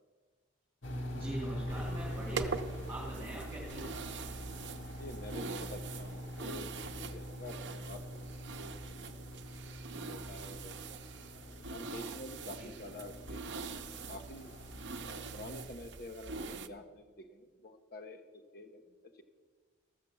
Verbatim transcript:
जी नमस्कार, मैं बढ़िया हूँ। आप बताएं, आप कैसे हैं? जी मैं भी बहुत अच्छा हूँ। आप देश में काफ़ी ज़्यादा काफ़ी पुराने समय से अगर यहाँ पे देखेंगे तो बहुत सारे जो खेल हैं बचे हुए हैं।